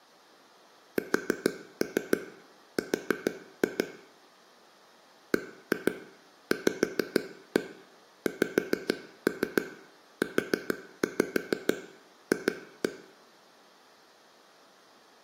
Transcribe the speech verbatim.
(no speech)